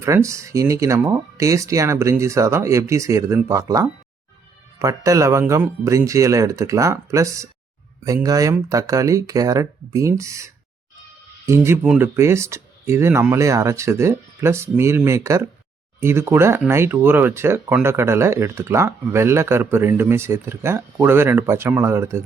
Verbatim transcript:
Friends, இன்றைக்கி நம்ம டேஸ்டியான பிரிஞ்சி சாதம் எப்படி செய்கிறதுன்னு பார்க்கலாம். பட்டை, லவங்கம், பிரிஞ்சி எல்லாம் எடுத்துக்கலாம். ப்ளஸ் வெங்காயம், தக்காளி, கேரட், பீன்ஸ், இஞ்சி பூண்டு பேஸ்ட், இது நம்மளே அரைச்சது. ப்ளஸ் மீல் மேக்கர், இது கூட நைட் ஊற வச்ச கொண்டக்கடலை எடுத்துக்கலாம். வெள்ளை, கருப்பு ரெண்டுமே சேர்த்துருக்கேன். கூடவே ரெண்டு பச்சை மிளகாய் எடுத்துக்கலாம்.